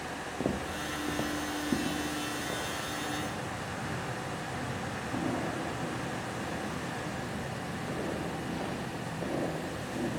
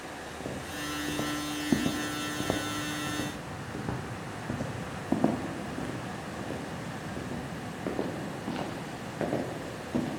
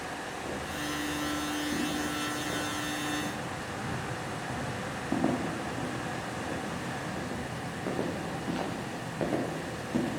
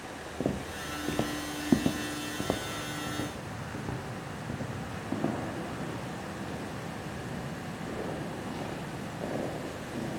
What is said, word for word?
(no speech)